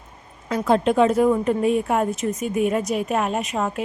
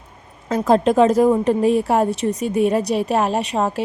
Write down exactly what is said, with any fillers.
కట్టు కడుతూ ఉంటుంది. ఇక అది చూసి ధీరజ్ అయితే అలా షాక్